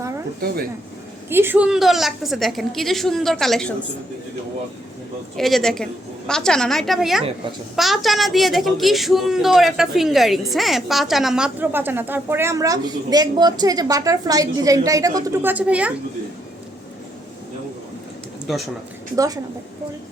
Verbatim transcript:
কি সুন্দর লাগতেছে দেখেন, কি যে সুন্দর কালেকশন। এই যে দেখেন পাঁচ আনা না এটা ভাইয়া, পাঁচ আনা দিয়ে দেখেন কি সুন্দর একটা ফিঙ্গারিংস। হ্যাঁ পাঁচ আনা, মাত্র পাঁচ আনা। তারপরে আমরা দেখবো হচ্ছে যে বাটারফ্লাই ডিজাইনটা, এটা কতটুকু আছে ভাইয়া? দশ আনা। দশ আনা ভাই।